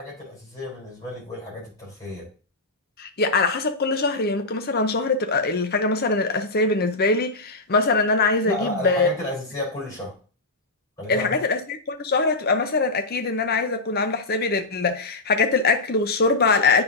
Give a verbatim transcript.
الحاجات الأساسية بالنسبة لِك وإيه الحاجات الترفيهية؟ ي على حسب كل شهر، يعني ممكن مثلًا شهر تبقى الحاجة مثلًا الأساسية بالنسبة لي مثلًا إن أنا عايزة لأ، أجيب الحاجات الأساسية كل شهر، خلّينا الحاجات نقول الأساسية كل شهر هتبقى مثلًا أكيد إن أنا عايزة أكون عاملة حسابي لل حاجات الأكل والشرب على الأقل